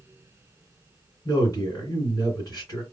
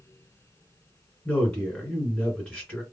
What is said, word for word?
No, dear, you never disturb